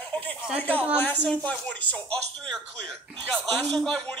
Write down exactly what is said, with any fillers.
Okay, we got lasso by Woody, so us three are clear. You got lasso by Woody.